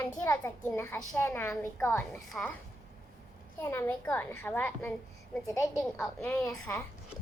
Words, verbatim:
อันที่เราจะกินนะคะแช่น้ำไว้ก่อนนะคะแช่น้ำไว้ก่อนนะคะว่ามันมันจะได้ดึงออกง่ายนะคะ